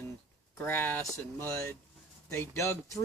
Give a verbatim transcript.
and grass and mud. They dug through